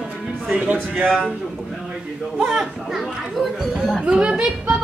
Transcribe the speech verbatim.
四個字啊！哇！會唔會俾爸爸？